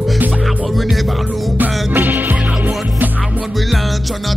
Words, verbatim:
Forward we never look back. Forward, forward we launch on a